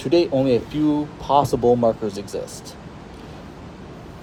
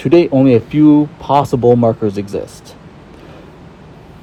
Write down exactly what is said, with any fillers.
To date, only a few possible markers exist.